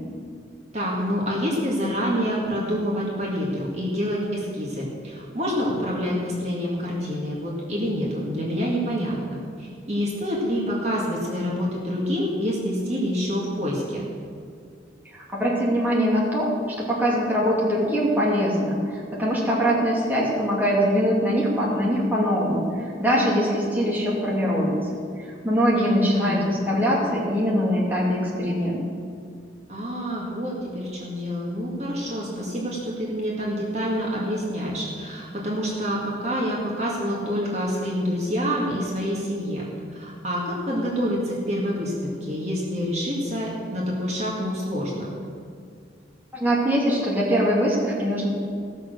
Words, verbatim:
Так, ну а если заранее продумывать палитру и делать эскизы, можно управлять настроением картины, вот или нет? Вот для меня непонятно. И стоит ли показывать свои работы другим, если стиль еще в поиске? Обрати внимание на то, что показывать работу другим полезно, потому что обратная связь помогает взглянуть на них, по- на них по-новому, даже если стиль еще формируется. Многие начинают выставляться именно на этапе эксперимента. А, вот теперь в чем дело. Ну хорошо, спасибо, что ты мне так детально объясняешь. Потому что пока я показывала только своим друзьям и своей семье. А как подготовиться к первой выставке, если решиться на такой шаг, ну, сложно? Можно отметить, что для первой выставки нужно